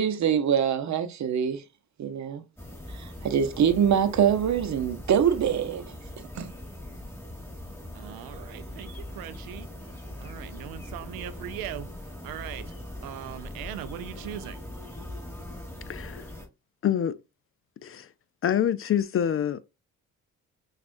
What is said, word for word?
Usually, well, actually, you know, I just get in my covers and go to bed. All right, thank you, Frenchie. All right, no insomnia for you. All right, um, Anna, what are you choosing? Uh, I would choose the